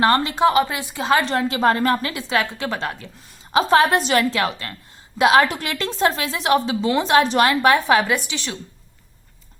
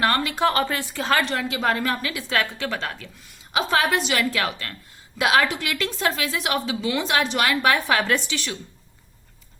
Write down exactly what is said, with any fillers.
नाम लिखा और फिर इसके हर जॉइंट के बारे में आपने डिस्क्राइब करके बता दिया। अब फाइब्रस जॉइंट क्या होते हैं? The articulating surfaces of the bones are joined by fibrous tissue.